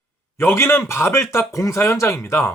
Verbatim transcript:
여기는 바벨탑 공사 현장입니다.